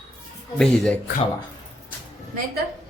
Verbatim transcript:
બેસી જાય ખાવા નહીં તો